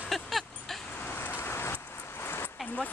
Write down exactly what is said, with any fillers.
And what